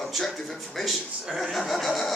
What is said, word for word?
Objective information.